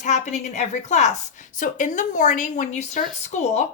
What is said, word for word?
happening in every class. So in the morning when you start school,